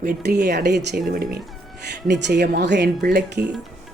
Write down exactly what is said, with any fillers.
வெற்றியை அடைய செய்து விடுவேன். நிச்சயமாக என் பிள்ளைக்கு